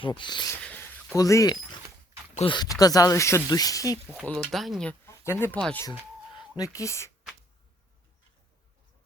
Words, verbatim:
Коли казали, що дощі, похолодання, я не бачу. Ну якісь